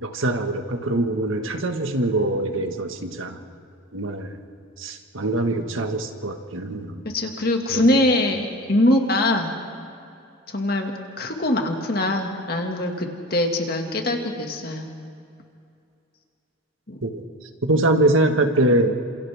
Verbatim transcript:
역사라고 그럴까? 그런 부분을 찾아주시는 거에 대해서 진짜 정말 만감이 교차하셨을 것 같긴 합니다. 그렇죠. 그리고 군의 임무가 정말 크고 많구나라는 걸 그때 제가 깨닫게 됐어요. 보통 사람들이 생각할 때